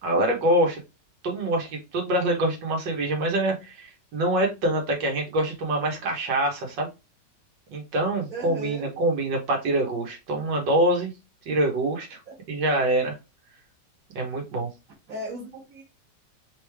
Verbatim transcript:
A galera gosta, todo mundo gosta, que todo brasileiro gosta de tomar cerveja, mas é, não é tanta que a gente gosta de tomar mais cachaça, sabe? Então, combina, Uhum. combina pra tirar gosto. Toma uma dose, tira gosto e já era. É muito bom. É, os bons que